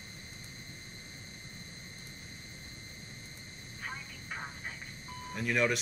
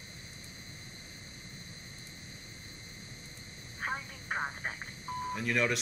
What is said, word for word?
And you notice